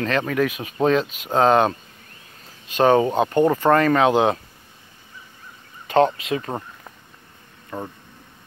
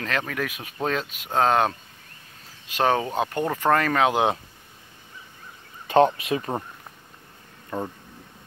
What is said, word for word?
and helped me do some splits. Um, so I pulled a frame out of the top super or